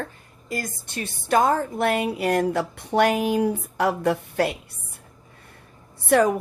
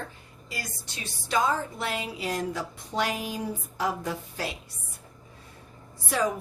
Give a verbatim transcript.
is to start laying in the planes of the face. So